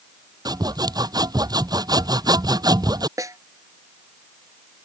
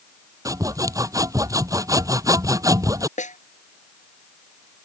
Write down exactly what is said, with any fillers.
(no speech)